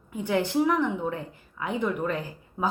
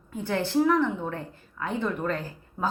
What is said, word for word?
이제 신나는 노래, 아이돌 노래 막